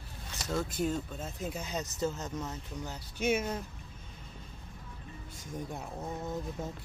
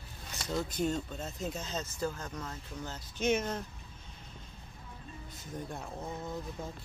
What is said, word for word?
So cute, but I think I had still have mine from last year. So they got all the buckets.